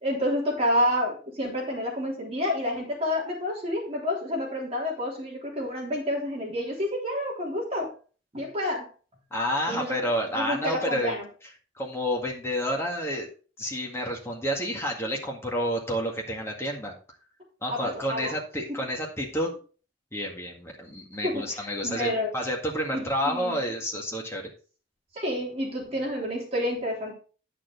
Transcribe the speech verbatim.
Entonces tocaba siempre tenerla como encendida y la gente toda, ¿me puedo subir? ¿Me puedo? O sea, me preguntaban, ¿me puedo subir? Yo creo que unas veinte veces en el día. Y yo, sí, sí, claro, con gusto. Bien pueda. Ah, pero, ah, no, pero como vendedora, de, si me respondía así, hija, yo le compro todo lo que tenga en la tienda. No, ah, con, pues, con, esa, con esa actitud, bien, bien, me, me gusta, me gusta. Pero, hacer, para hacer tu primer trabajo, eso estuvo chévere. Sí, ¿y tú tienes alguna historia interesante?